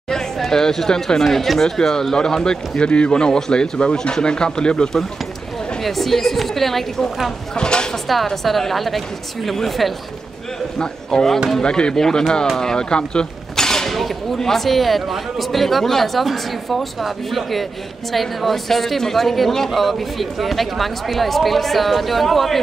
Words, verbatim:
Yes, assistenttræner i Team Esbjerg, Lotte Håndbæk. I har lige vundet over Slagelse. Hvad vil du sige til den kamp, der lige er blevet spillet? Jeg vil sige, jeg synes, vi spiller en rigtig god kamp. Kommer godt fra start, og så er der vel aldrig rigtig tvivl om udfald. Nej, og hvad kan I bruge den her kamp til? Vi kan bruge den til, at vi spillede godt med deres offensive forsvar. Vi fik uh, trænet vores systemer godt igennem, og vi fik uh, rigtig mange spillere i spil, så det var en god oplevelse.